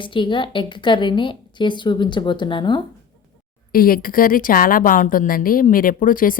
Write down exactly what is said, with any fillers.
టేస్టీగా ఎగ్ కర్రీని చేసి చూపించబోతున్నాను. ఈ ఎగ్ కర్రీ చాలా బాగుంటుందండి. మీరు ఎప్పుడు చేసే